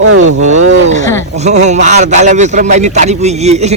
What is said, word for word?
ओहो मार डाले विक्रम भाई ने तारीफ हुई है।